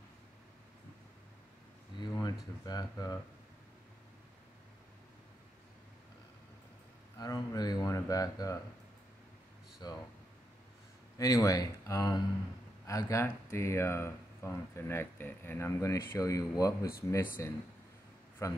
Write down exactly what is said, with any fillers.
you want to back up. I don't really want to back up. So, anyway, um, I got the uh, phone connected, and I'm going to show you what was missing from